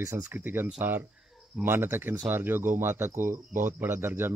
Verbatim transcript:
संस्कृति के अनुसार, मान्यता के अनुसार जो गौ माता को बहुत बड़ा दर्जा